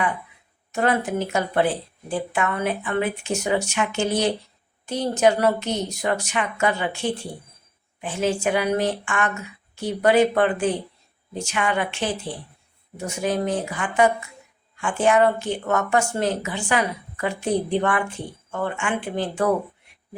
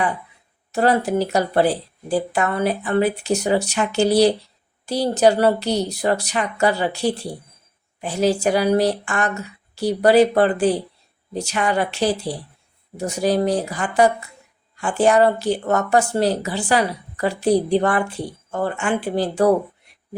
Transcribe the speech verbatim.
तुरंत निकल पड़े। देवताओं ने अमृत की सुरक्षा के लिए तीन चरणों की सुरक्षा कर रखी थी। पहले चरण में आग की बड़े पर्दे बिछा रखे थे, दूसरे में घातक हथियारों की आपस में घर्षण करती दीवार थी और अंत में दो